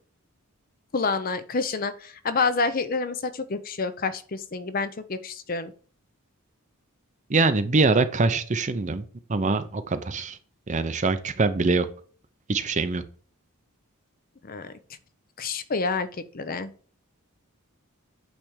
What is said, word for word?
Kulağına, kaşına. Ha, bazı erkeklere mesela çok yakışıyor kaş piercingi. Ben çok yakıştırıyorum. Yani bir ara kaş düşündüm ama o kadar. Yani şu an küpem bile yok. Hiçbir şeyim yok. Ha, yakışıyor ya erkeklere.